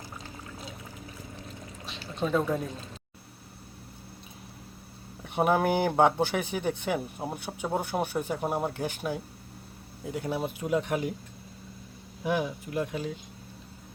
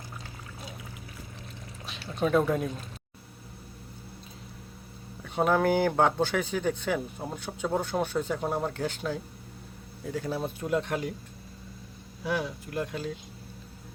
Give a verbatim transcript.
এখন এটা উঠে নিব। এখন আমি ভাত বসাইছি, দেখছেন আমার সবচেয়ে বড় সমস্যা হয়েছে এখন আমার গ্যাস নাই। এই দেখেন আমার চুলা খালি, হ্যাঁ চুলা খালি।